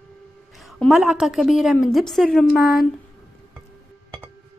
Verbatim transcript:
وملعقة كبيرة من دبس الرمان،